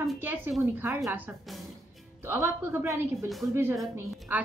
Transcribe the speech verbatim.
हम कैसे वो निखार ला सकते हैं। तो अब आपको घबराने की बिल्कुल भी जरूरत नहीं है। आज